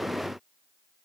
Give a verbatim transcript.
(no speech)